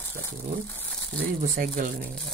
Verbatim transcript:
jadi gue segel nih.